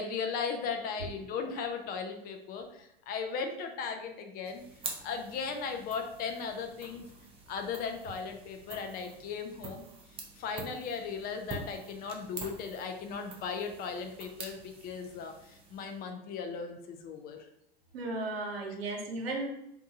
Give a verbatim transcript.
I realized that I don't have a toilet paper. I went to Target again. Again I bought ten other things other than toilet paper, and I came home. Finally I realized that I cannot do it. I cannot buy a toilet paper because uh, my monthly allowance is over. Uh, yes, even